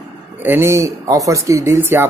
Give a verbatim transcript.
any offers की deals यहाँ